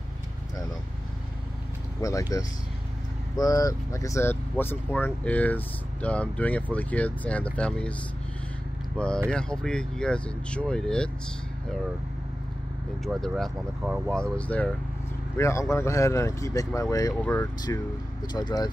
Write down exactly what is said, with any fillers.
I don't know, went like this. But like I said, what's important is um, doing it for the kids and the families. But yeah, hopefully you guys enjoyed it, or enjoyed the wrap on the car while it was there. But yeah, I'm gonna go ahead and keep making my way over to the toy drive.